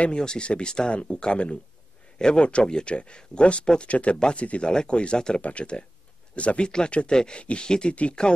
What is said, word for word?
Spremio si sebi stan u kamenu. Evo, čovječe, Gospod će te baciti daleko i zatrpat ćete. Zavitlat ćete i hititi kao